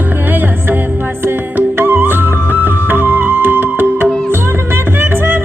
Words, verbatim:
(no speech)